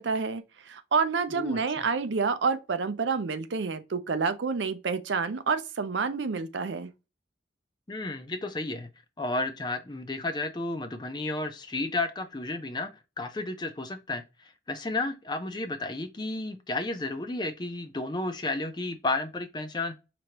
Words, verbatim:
होता है। और ना जब ओह! नए अच्छा। आइडिया और परंपरा मिलते हैं तो कला को नई पहचान और सम्मान भी मिलता है। हुँ, ये तो सही है। और जहाँ देखा जाए तो मधुबनी और स्ट्रीट आर्ट का फ्यूज़न भी ना काफ़ी दिलचस्प हो सकता है। वैसे ना आप मुझे ये बताइए कि क्या ये ज़रूरी है कि दोनों शैलियों की पारंपरिक पहचान?